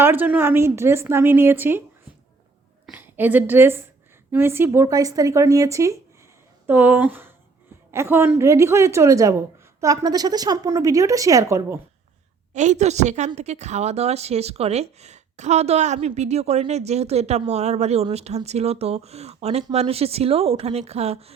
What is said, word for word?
তার জন্য আমি ড্রেস নামিয়ে নিয়েছি, এই যে ড্রেস নিয়েছি, বোরকা ইস্তারি করে নিয়েছি। তো এখন রেডি হয়ে চলে যাব, তো আপনাদের সাথে সম্পূর্ণ ভিডিওটা শেয়ার করব। এই তো সেখান থেকে খাওয়া দাওয়া শেষ করে, খাওয়া দাওয়া আমি ভিডিও করি নাই যেহেতু এটা মরার বাড়ি অনুষ্ঠান ছিল, তো অনেক মানুষই ছিল, উঠানে খা